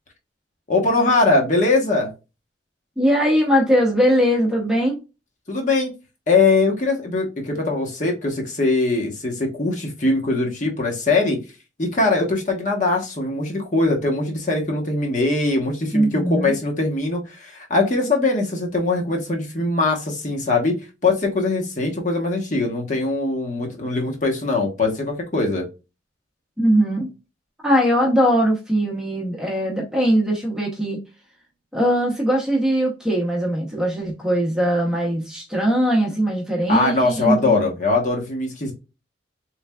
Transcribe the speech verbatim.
Opa, Nohara, beleza? E aí, Matheus, beleza, tudo bem? Tudo bem. É, eu queria, eu, eu queria perguntar pra você, porque eu sei que você, você, você curte filme, coisa do tipo, né? Série. E, cara, eu tô estagnadaço em um monte de coisa. Tem um monte de série que eu não terminei, um monte de filme que eu Uhum. começo e não termino. Aí eu queria saber, né, se você tem uma recomendação de filme massa, assim, sabe? Pode ser coisa recente ou coisa mais antiga. Não tenho muito, não ligo muito pra isso, não. Pode ser qualquer coisa. Uhum. Ah, eu adoro filme. É, depende, deixa eu ver aqui. Ah, você gosta de o quê, mais ou menos? Você gosta de coisa mais estranha, assim, mais Ah, nossa, eu diferente? adoro. Eu adoro filme esquisito.